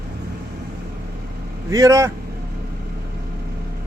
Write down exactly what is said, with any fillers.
Віра,